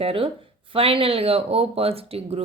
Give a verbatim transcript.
అంటారు. ఫైనల్గా O positive group